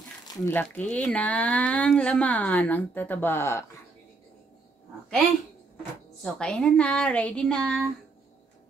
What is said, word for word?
Ang laki ng laman, ang tataba. Okay? So, kainan na. Ready na.